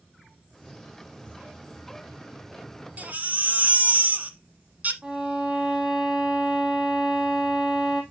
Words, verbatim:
(no speech)